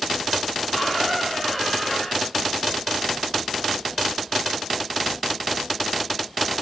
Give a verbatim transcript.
(no speech)